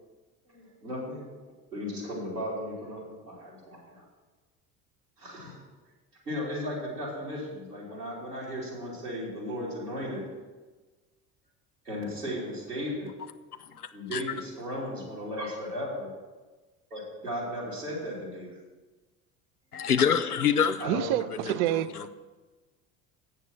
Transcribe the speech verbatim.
Nothing? So you just coming to bother me for nothing? Okay, I just want to know. You know, it's like the definitions. Like when I when I hear someone say the Lord's anointed, and say it was David, and David's throne is going to last forever, but God never said that to David. He does. He does. He said to David.